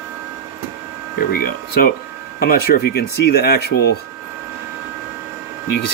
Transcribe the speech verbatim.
Here we go. So I'm not sure if you can see the actual, you can see